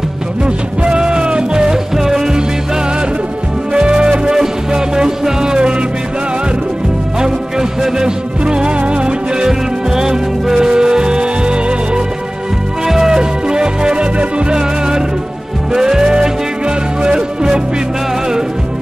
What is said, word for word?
No nos vamos a olvidar, no nos vamos a olvidar, aunque se destruya el mundo. Nuestro amor ha de durar, de llegar nuestro final.